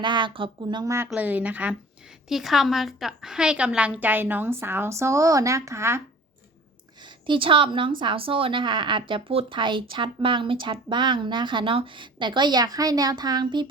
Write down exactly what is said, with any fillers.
นะคะขอบคุณมากๆเลยนะคะที่เข้ามาให้กำลังใจน้องสาวโซ่นะคะที่ชอบน้องสาวโซ่นะคะอาจจะพูดไทยชัดบ้างไม่ชัดบ้างนะคะเนาะแต่ก็อยากให้แนวทางพี่